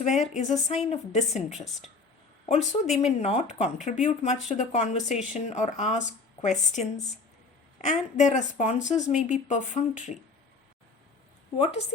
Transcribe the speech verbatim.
swear is a sign of disinterest. Also, they may not contribute much to the conversation or ask questions, and their responses may be perfunctory. What is the